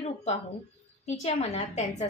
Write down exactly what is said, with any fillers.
रूप पाहून तिच्या मनात त्यांचा